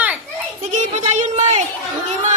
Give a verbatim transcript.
Sige pa dayon, Mark. Sige, Mark.